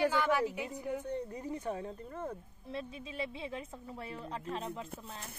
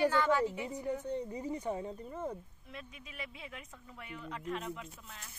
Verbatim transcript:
नाबालिकै छु। दिदी नि छ हैन तिम्रो? मेरो दिदीले बिहे गरिसक्नु भयो अठार वर्षमा।